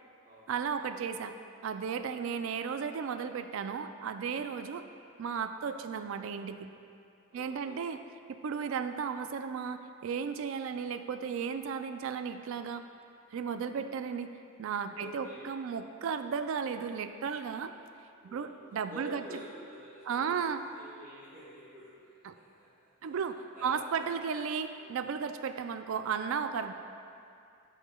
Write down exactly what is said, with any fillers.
అలా ఒకటి చేశా. అదే టైం నేను ఏ రోజైతే మొదలుపెట్టానో, అదే రోజు మా అత్తొచ్చిందనమాట ఇంటికి. ఏంటంటే, ఇప్పుడు ఇదంతా అవసరమా? ఏం చేయాలని, లేకపోతే ఏం సాధించాలని ఇట్లాగా అని మొదలుపెట్టారండి. నాకైతే ఒక్క ముక్క అర్థం కాలేదు. లిటరల్‌గా ఇప్పుడు డబ్బులు ఖర్చు ఆ! అ ఇప్పుడు హాస్పిటల్‌కెళ్ళి డబ్బులు ఖర్చు పెట్టామనుకో, అన్న ఒక అర్